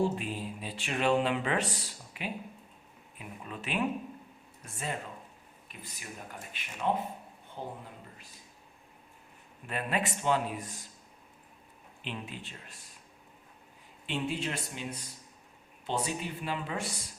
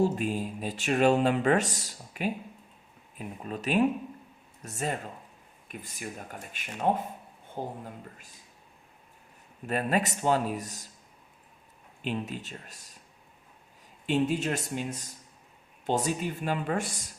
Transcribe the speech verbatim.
the natural numbers, okay, including zero, gives you the collection of whole numbers. The next one is integers. Integers means positive numbers